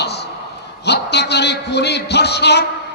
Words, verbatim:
হত্যাকারী, খুনি, ধর্ষক